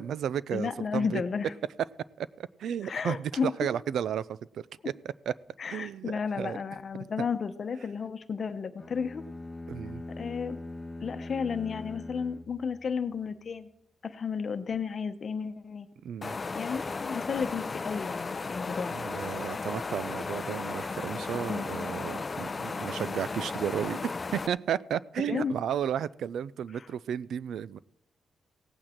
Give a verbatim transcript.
ماذا بك يا لأ، لأ، سلطان واحدة بيه؟ من دي الحاجة الوحيدة اللي أعرفها في التركي. لا، لا، لأ، أنا متابعة مسلسلات اللي هو مش مدبلج مترجم. إمم. آآ لأ فعلًا يعني مثلًا ممكن أتكلم جملتين، أفهم اللي قدّامي عايز إيه منّي، إمم. يعني باسلِّك نفسي أوي يعني في الموضوع ده. أتوقع الموضوع ده مع احترامي ما أشجعكيش تجربي. بجد؟ مع أول واحد كلمته المترو فين دي م م